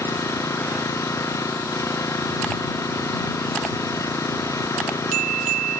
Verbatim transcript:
(no speech)